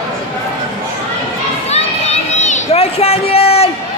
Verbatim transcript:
Go, Canyon!